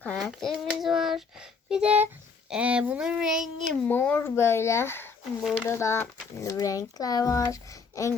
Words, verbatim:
karakterimiz var. Bir de e, bunun rengi mor böyle. Burada da renkler var. En